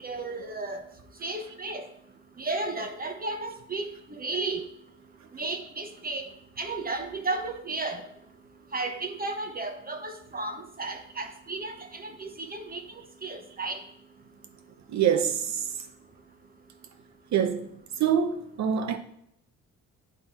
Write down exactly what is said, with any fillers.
uh, safe space where a learner can speak freely, make mistakes, and learn without fear, helping them develop a strong self-experience and decision-making skills, right? Yes. Yes. So, uh, I